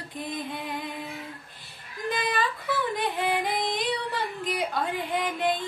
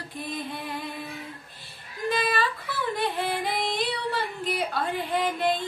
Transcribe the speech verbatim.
के हैं, नया खून है, नई उमंगे और है नई